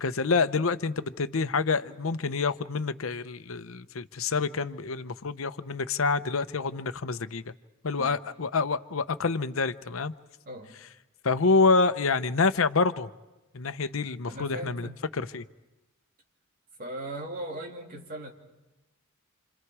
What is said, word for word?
كذا. لا دلوقتي انت بتديه حاجه ممكن ياخد منك ال- ال- في في السابق كان المفروض ياخد منك ساعه، دلوقتي ياخد منك خمس دقيقه بل وأ- وأ- وأ- واقل من ذلك. تمام. اه. فهو يعني نافع برضه، الناحيه دي انا المفروض احنا فهمتك. بنتفكر فيه. فهو اي ممكن فعلا